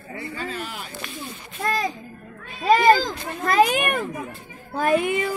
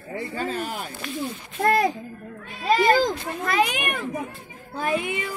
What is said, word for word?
এইখানে আয়। এই এই ফাইল ফাইল